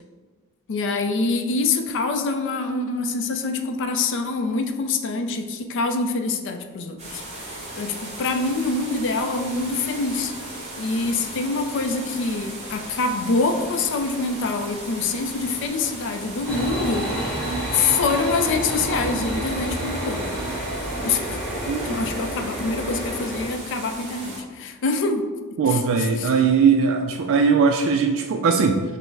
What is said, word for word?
E aí isso causa uma, uma sensação de comparação muito constante que causa infelicidade para os outros. Então, tipo, para mim, o mundo ideal é um mundo feliz. E se tem uma coisa que acabou com a saúde mental e com o senso de felicidade do mundo, foram as redes sociais e a internet. Eu acho que eu acabar. A primeira coisa que eu ia fazer é acabar com a internet. Pô, velho, aí, tipo, aí eu acho que a gente, tipo, assim,